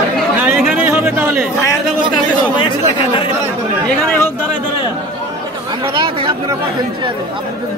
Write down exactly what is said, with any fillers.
না এখানেই হবে তাহলে ছায়ার ব্যবস্থা আছে সবাই একসাথে খাওয়া এখানেই হোক দাঁড়ায় দাঁড়ায় আমরা দাঁড়াতে আপনারা পাচ্ছেন